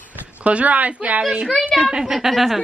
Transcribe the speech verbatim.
Close your eyes, Gabby. Put the screen down. Put the screen